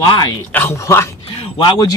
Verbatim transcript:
Why? Why? Why would you?